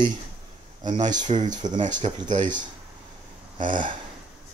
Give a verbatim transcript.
and nice food for the next couple of days. Uh,